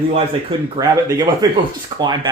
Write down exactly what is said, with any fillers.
realized they couldn't grab it. They give up, they both just climb back.